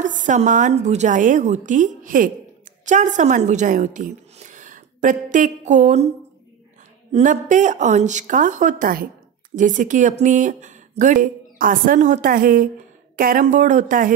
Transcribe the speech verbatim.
समान भुजाएं होती है। चार समान भुजाएं होती हैं। प्रत्येक कोण नब्बे अंश का होता है। जैसे कि अपनी घड़ी आसन होता है, कैरम बोर्ड होता है।